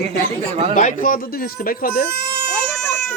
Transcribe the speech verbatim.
Bike খাওয়া দে, bike খাওয়া দে।